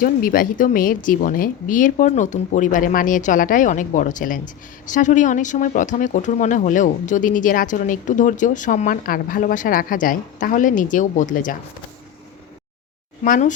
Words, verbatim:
একজন বিবাহিত মেয়ের জীবনে বিয়ের পর নতুন পরিবারে মানিয়ে চলাটাই অনেক বড় চ্যালেঞ্জ। শাশুড়ি অনেক সময় প্রথমে কঠোর মনে হলেও যদি নিজের আচরণে একটু ধৈর্য, সম্মান আর ভালোবাসা রাখা যায় তাহলে নিজেও বদলে যায়। মানুষ